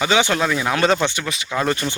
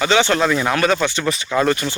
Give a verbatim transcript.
அதெல்லாம் சொல்லாதீங்க. நாம தான் ஃபஸ்ட்டு ஃபஸ்ட்டு கால் வச்சோன்னு